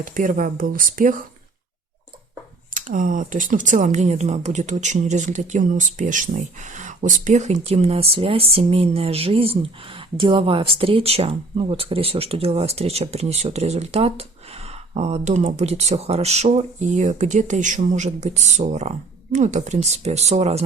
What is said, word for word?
Первое был успех. То есть, ну, в целом день, я думаю, будет очень результативно успешный. Успех, интимная связь, семейная жизнь, деловая встреча. Ну, вот, скорее всего, что деловая встреча принесет результат. Дома будет все хорошо. И где-то еще может быть ссора. Ну, это, в принципе, ссора